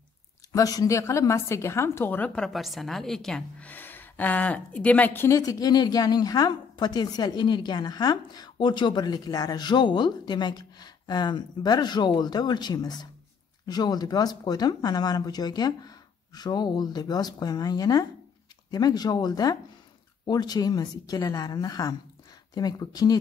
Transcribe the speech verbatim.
va shunday qilib massaga ham to'g'ri proporsional ekan. Demak, kinetik energiyaning ham, potensial energiyani ham o'lchov birliklari joule, demak, bir joule deb o'lchaymiz. Joule deb yozib qo'ydim. Mana mana bu joyga joule deb yozib qo'yaman yana. Demak, joule da o'lchaymiz ikkalalarini ham. Demak, bu kinetik